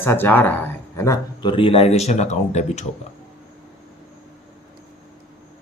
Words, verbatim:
ऐसा जा रहा है है ना, तो रियलाइजेशन अकाउंट डेबिट होगा।